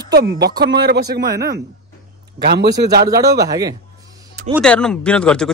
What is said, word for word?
त भर्खर नगएर बसेको म हैन घाम बसेको जाडो जाडो भए के उ त हेर्नु विनोद घरको